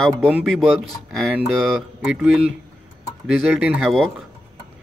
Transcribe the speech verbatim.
have bumpy bulbs and uh, it will result in havoc.